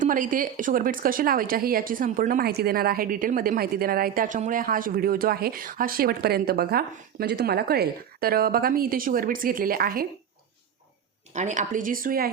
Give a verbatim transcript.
तुम्हाला इथे sugar beats कसे लावायचे आहे याची संपूर्ण माहिती देणार आहे, डिटेलमध्ये माहिती देणार आहे. त्याच्यामुळे हा व्हिडिओ जो आहे हा शेवटपर्यंत बघा, म्हणजे तुम्हाला कळेल. तर बघा मी इथे शुगर बीट्स घेतलेले आहे आणि आपली जी सुई आहे